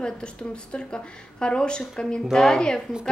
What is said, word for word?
То, что столько хороших комментариев. Да. Мы